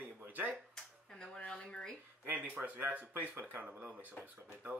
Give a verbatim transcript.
Your boy Jay. And the one and only Marie. Anything first reaction, please put a comment below. Make sure you subscribe to those.